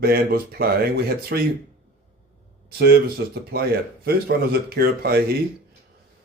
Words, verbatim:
band was playing, we had three services to play at. First one was at Kirapahi,